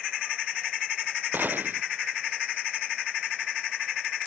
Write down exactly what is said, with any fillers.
(no speech)